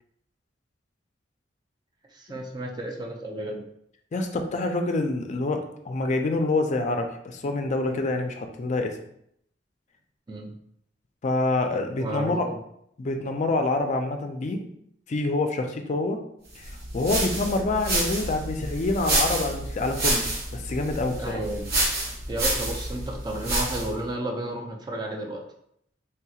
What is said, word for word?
بس أنا سمعت اسم الناس قبل كده. يا اسطى بتاع الراجل اللي هو هما جايبينه اللي هو زي عربي، بس هو من دولة كده يعني، مش حاطين لها اسم. مم. ما أعرفه. فبيتنمروا بيتنمروا على العرب عامة بيه، فيه هو في شخصيته هو. وهو بيتنمر بقى على اليهود، على المسيحيين، على العرب، على على كله، بس جامد أوي بصراحة. أيوه. يا باشا بص، أنت اختار لنا واحد وقول لنا يلا بينا نروح نتفرج عليه دلوقتي.